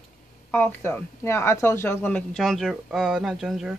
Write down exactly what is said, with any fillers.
Awesome. Now I told you I was gonna make ginger, uh, not ginger,